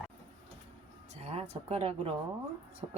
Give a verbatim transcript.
자, 젓가락으로 젓가락